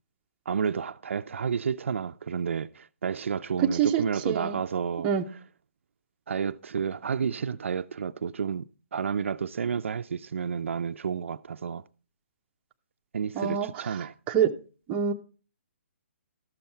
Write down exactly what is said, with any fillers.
아무래도 하- 다이어트 하기 싫잖아. 그런데 날씨가 좋으면 그치, 조금이라도 싫지. 나가서 응, 다이어트, 하기 싫은 다이어트라도 좀 바람이라도 쐬면서 할 수 있으면은 나는 좋은 것 같아서 테니스를 어, 추천해. 그, 음,